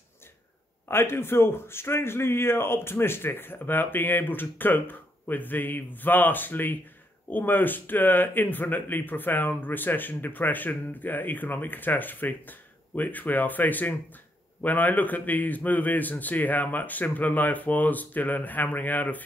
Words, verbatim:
I do feel strangely uh, optimistic about being able to cope with the vastly, almost uh, infinitely profound recession, depression, uh, economic catastrophe which we are facing. When I look at these movies and see how much simpler life was, Dylan hammering out a few